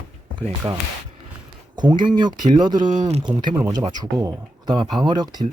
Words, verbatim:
그러니까 공격력 딜러들은 공템을 먼저 맞추고 그 다음에 방어력 딜,